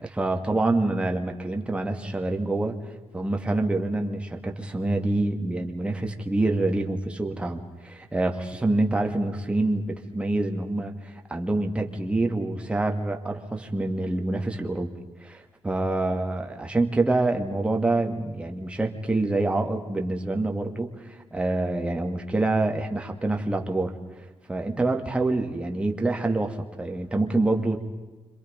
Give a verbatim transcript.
فطبعا انا لما اتكلمت مع ناس شغالين جوه، فهم فعلا بيقولوا لنا ان الشركات الصينيه دي يعني منافس كبير ليهم في سوق العمل. آه، خصوصا ان انت عارف ان الصين بتتميز ان هم عندهم انتاج كبير وسعر ارخص من المنافس الاوروبي. فعشان كده الموضوع ده يعني مشكل زي عائق بالنسبه لنا برضو، آه، يعني او مشكله احنا حاطينها في الاعتبار. فانت بقى بتحاول يعني ايه تلاقي حل وسط. يعني انت ممكن برضو